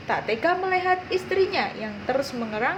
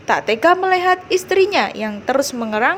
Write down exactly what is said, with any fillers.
Tak tega melihat istrinya yang terus mengerang